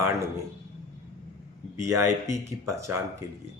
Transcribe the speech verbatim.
कांड में we I P की पहचान के लिए